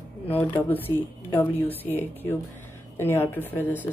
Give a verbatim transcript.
not double C, W C A cube, then yeah, I prefer this.